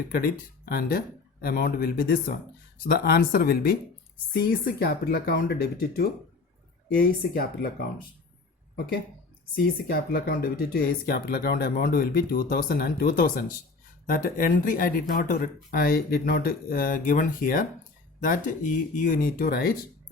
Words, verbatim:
credit and uh, amount will be this one. So the answer will be C is capital account debited to A is capital account. Okay, C is capital account debited to A is capital account, amount will be two thousand and two thousand. That entry I did not I did not uh, given here. That you, you need to write